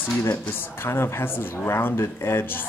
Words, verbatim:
See that this kind of has this rounded edge